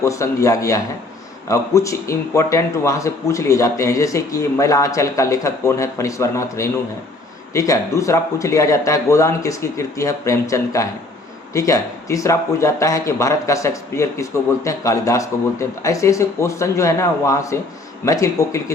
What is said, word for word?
Question दिया गया है, कुछ इम्पोर्टेंट वहाँ से पूछ लिए जाते हैं, जैसे कि मैला आंचल का लेखक कौन है, फणीश्वरनाथ रेणु है, ठीक है। दूसरा पूछ लिया जाता है गोदान किसकी कृति है, प्रेमचंद का है, ठीक है। तीसरा पूछ जाता है कि भारत का शेक्सपियर किसको बोलते हैं, कालिदास को बोलते हैं। तो ऐसे ऐसे क्वेश्चन जो है ना वहाँ से मैथिल कोकिल